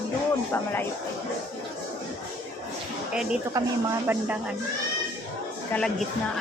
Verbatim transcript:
Doon pa, malayo pa yun. Kaya dito kami mga bandang ano, kalagitnaan.